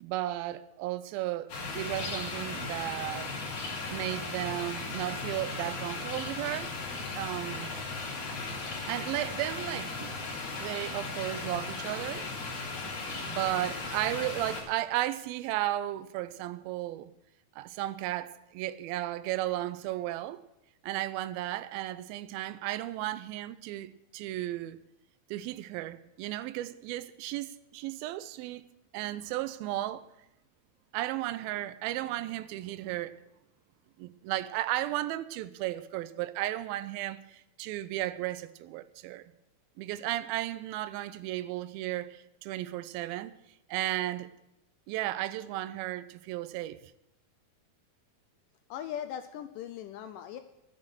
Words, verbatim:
but also it was something that made them not feel that comfortable with her. Um, and let them like they of course love each other, but I re- like I, I see how, for example, uh, some cats get uh, get along so well, and I want that. And at the same time, I don't want him to to to hit her, you know, because yes, she's she's so sweet and so small. I don't want her. I don't want him to hit her. Like I, I want them to play, of course, but I don't want him to be aggressive towards her because I'm I'm not going to be able here twenty four seven, and yeah, I just want her to feel safe. Oh yeah, that's completely normal. Yeah,